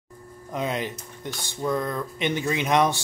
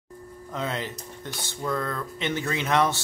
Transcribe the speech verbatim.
All right, this we're in the greenhouse.